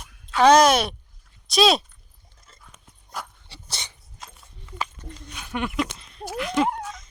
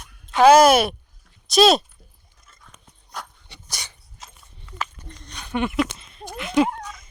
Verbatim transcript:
hi చి